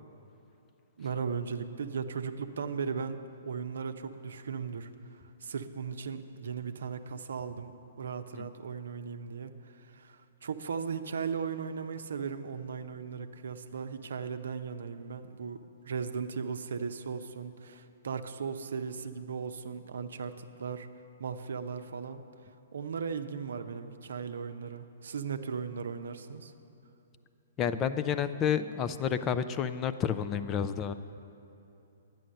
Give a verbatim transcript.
Merhaba öncelikle. Ya çocukluktan beri ben oyunlara çok düşkünümdür. Sırf bunun için yeni bir tane kasa aldım. Rahat rahat oyun oynayayım diye. Çok fazla hikayeli oyun oynamayı severim online oyunlara kıyasla. Hikayeliden yanayım ben. Bu Resident Evil serisi olsun, Dark Souls serisi gibi olsun, Uncharted'lar, Mafyalar falan. Onlara ilgim var benim, hikayeli oyunlara. Siz ne tür oyunlar oynarsınız? Yani ben de genelde aslında rekabetçi oyunlar tarafındayım biraz daha.